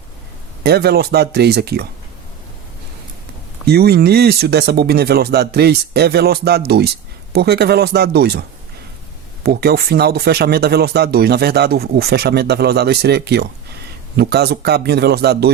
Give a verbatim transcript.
é velocidade três aqui, ó. E o início dessa bobina é velocidade três, é velocidade dois. Por que que é velocidade dois, ó? Porque é o final do fechamento da velocidade dois. Na verdade, o, o fechamento da velocidade dois seria aqui, ó. No caso, o cabinho de velocidade dois